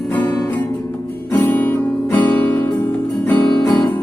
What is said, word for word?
(no speech)